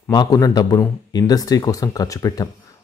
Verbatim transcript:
మాకున్న డబ్బును ఇండస్ట్రీ కోసం ఖర్చు పెట్టాం.